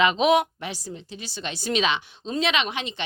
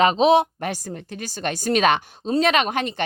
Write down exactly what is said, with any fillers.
라고 말씀을 드릴 수가 있습니다. 음녀라고 하니까